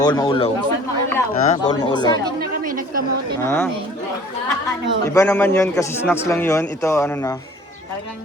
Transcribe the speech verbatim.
Bawal maulaw. Bawal maulaw. Ha? Bawal maulaw. Saging na kami, nagkamote na kami. Iba naman yun kasi snacks lang yun. Ito ano na.